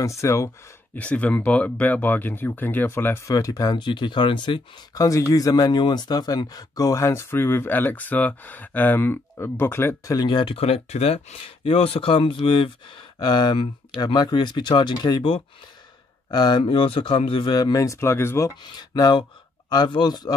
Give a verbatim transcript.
on sale. It's even a better bargain. You can get it for like thirty pounds U K currency. Comes with user manual and stuff, and go hands-free with Alexa um, booklet telling you how to connect to that. It also comes with um, a micro U S B charging cable. Um, it also comes with a mains plug as well. Now, I've also